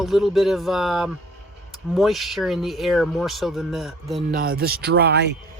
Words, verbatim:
a little bit of um, moisture in the air more so than the than uh, this dry